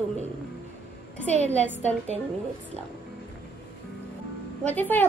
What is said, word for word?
Kasi less than ten minutes lang. What if I